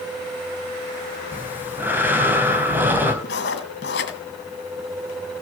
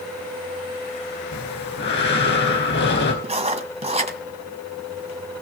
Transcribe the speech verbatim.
(no speech)